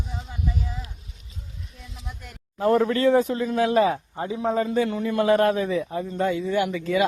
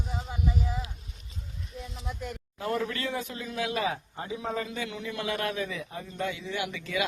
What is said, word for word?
நான் ஒரு வீடியோ தான் சொல்லியிருந்தேன்ல, அடிமலர்ந்து நுனி மலராதது, அதுதான் இது அந்த கீரை.